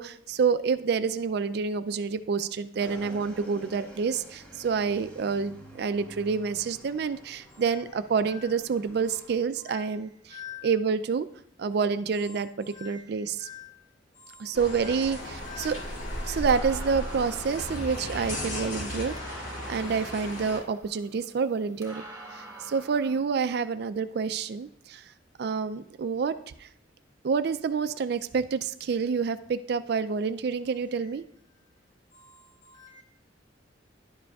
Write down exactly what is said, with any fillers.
So if there is any volunteering opportunity posted there and I want to go to that place, so i uh, I literally message them, and then according to the suitable skills I am able to uh, volunteer in that particular place. So very so so that is the process in which I can volunteer, and I find the opportunities for volunteering. So for you, I have another question. um, what what is the most unexpected skill you have picked up while volunteering? Can you tell me?